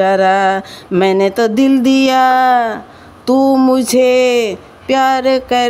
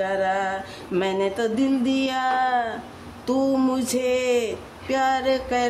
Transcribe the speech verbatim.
मैंने तो दिल दिया तू मुझे प्यार कर